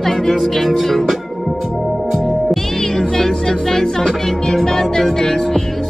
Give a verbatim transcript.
play this game too. Being face to face, I'm thinking about the days we used to.